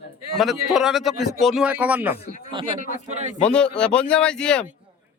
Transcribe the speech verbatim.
মানে তোর তো কিছু কোন হয় কমার নাম বন্ধু বঞ্জা ভাই জিএম